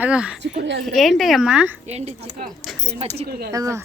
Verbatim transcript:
అగో ఏంటమ్మా అగో